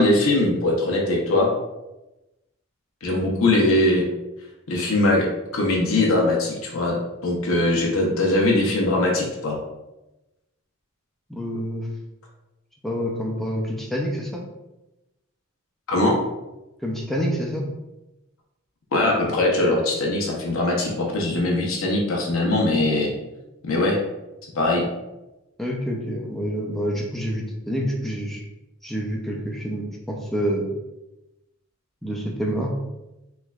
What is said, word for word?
Les films, pour être honnête avec toi, j'aime beaucoup les, les films à comédie et dramatiques, tu vois. Donc, euh, j'ai- t'as t'as déjà vu des films dramatiques ou pas? Euh, je sais pas, comme par exemple le Titanic, c'est ça? Comment? Comme Titanic, c'est ça? Ouais, à peu près, tu vois, genre Titanic, c'est un film dramatique. Bon, après, j'ai jamais vu Titanic personnellement, mais, mais ouais, c'est pareil. Ok, ok. Ouais, je- bah, du coup, j'ai vu Titanic, du coup, j'ai j'ai vu quelques films, je pense, euh, de ce thème-là.